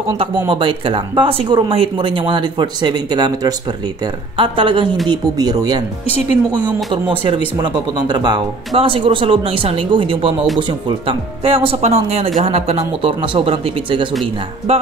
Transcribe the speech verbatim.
kung takbong mabait ka lang, baka siguro mahit mo rin yung one forty-seven kilometers per liter. At talagang hindi po biro yan. Isipin mo kung yung motor mo, service mo lang papuntang trabaho, baka siguro sa loob ng isang linggo hindi mo pa maubos yung full tank. Kaya kung sa panahon ngayon naghahanap ka ng motor na sobrang tipid sa gasolina, baka